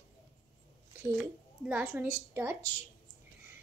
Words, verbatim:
Okay, last one is touch.